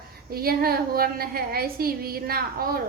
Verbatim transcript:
यह वर्ण है ऐसी वीणा और